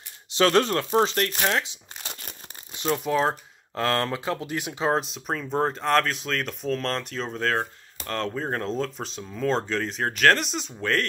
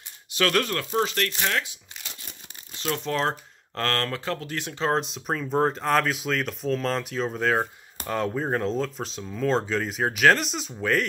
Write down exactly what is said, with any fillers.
So those are the first eight packs so far. Um, a couple decent cards. Supreme Verdict, obviously the full Monty over there. Uh, we're going to look for some more goodies here. Genesis Wave.